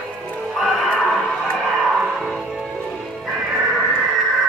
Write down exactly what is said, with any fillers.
(no speech)